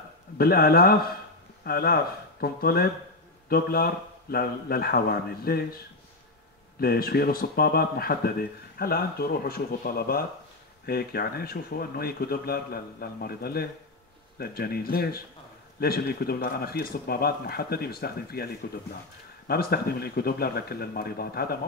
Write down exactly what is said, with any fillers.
بالالاف الاف تنطلب دوبلر للحوامل. ليش؟ ليش؟ في له سطابات محدده. هلا انتم روحوا شوفوا طلبات هيك يعني شوفوا انه ايكو دوبلر للمريضه. ليه؟ للجنين. ليش؟ ليش الايكو دوبلر؟ انا في سطابات محدده بستخدم فيها الايكو دوبلر، ما بستخدم الايكو دوبلر لكل المريضات. هذا